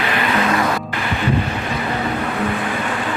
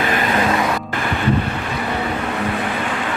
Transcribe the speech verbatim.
(no speech)